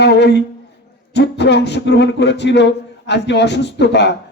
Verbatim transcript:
ওই যুদ্ধে অংশগ্রহণ করেছিল, আজকে অসুস্থতা